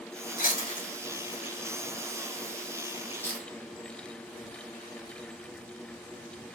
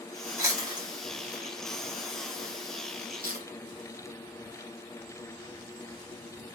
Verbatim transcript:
(no speech)